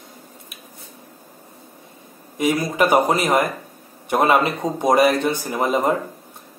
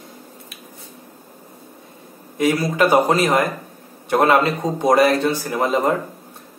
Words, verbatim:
এই মুখটা তখনই হয় যখন আপনি খুব বড় একজন সিনেমা লাভার